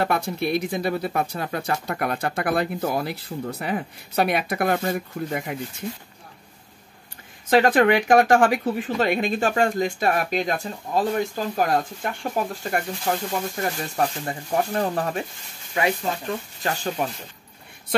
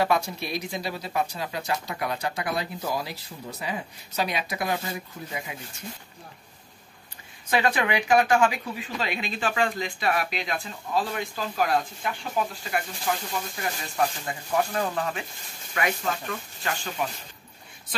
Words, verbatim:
পাচ্ছেন কি এই ডিজাইনটার মধ্যে পাচ্ছেন আপনারা চারটা কালার, চারটা কালার কিন্তু অনেক সুন্দর। হ্যাঁ, সো আমি একটা কালার আপনাদের খুলে দেখাই দিচ্ছি। সো এটা হচ্ছে রেড কালারটা হবে খুবই সুন্দর। এখানে কিন্তু আপনারা লেসটা পেয়ে যাচ্ছেন, অল ওভার স্টোন করা আছে। চারশো পঞ্চাশ টাকা, একদম ছয়শো পঞ্চাশ টাকা ড্রেস পাচ্ছেন। দেখেন কটনের ওড়না হবে, প্রাইস মাত্র চারশো পঞ্চাশ।